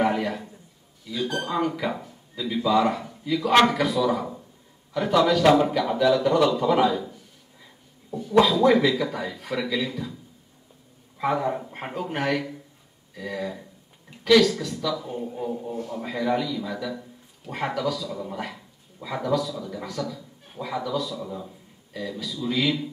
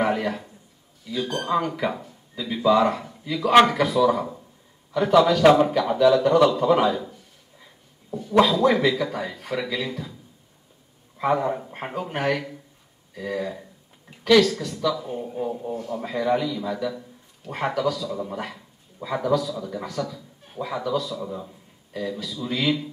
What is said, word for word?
عليها يكو أنك الببارة يكو أنك كسورها هرتا ماشى مركع عدالة هذا الطبنا أيوه وحوين بيكتاي فرقلينته هذا حنقولنا هاي كيس كستا أو أو أو محيرالي ماذا وحتى بس على المدح وحتى بس على جناحته وحتى بس على مسؤولين